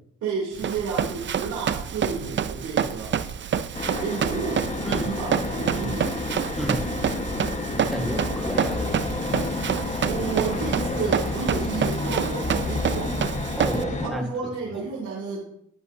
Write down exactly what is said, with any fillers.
被世界上十大智慧的这个人物分法，嗯，感觉不可能。我这次特意看过，他们说那个越南的